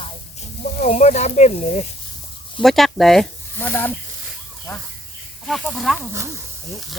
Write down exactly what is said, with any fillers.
เอามาดามเบนนี่บ่จักได้มาดามฮะถ้าก็พลังหึ